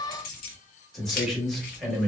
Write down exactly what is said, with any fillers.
sensations and